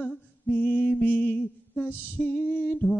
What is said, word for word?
mimi nashindwa